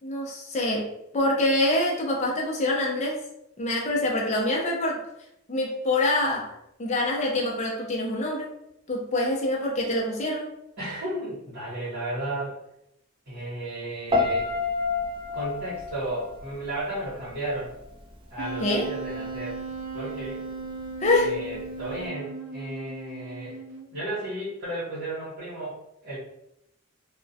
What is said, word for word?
No sé, ¿por qué tus papás te pusieron Andrés? Me da curiosidad, porque lo mío fue por mi pura ganas de tiempo, pero tú tienes un nombre. Tú puedes decirme por qué te lo pusieron. Dale, la verdad. eh, Contexto. mm, La verdad me lo cambiaron a los dos días de ¿Qué? nacer. Ok. Eh, todo bien. Eh, yo nací, pero le pusieron a un primo. El